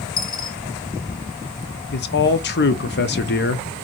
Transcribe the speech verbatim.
It's all true, Professor dear.